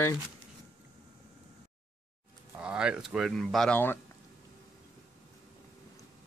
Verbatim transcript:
Alright, let's go ahead and bite on it.